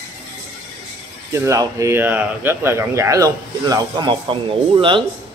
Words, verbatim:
Trên lầu thì rất là rộng rãi luôn. Trên lầu có một phòng ngủ lớn